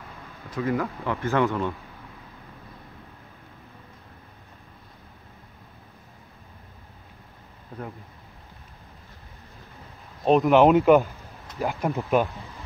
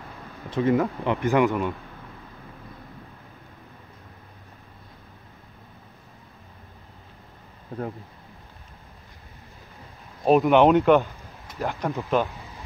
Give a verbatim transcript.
저기 있나? 아, 비상선언. 가자고. 어, 또 나오니까 약간 덥다.